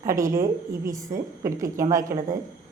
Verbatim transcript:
അടിയിൽ ഈ പീസ് പിടിപ്പിക്കാൻ ബാക്കിയുള്ളത്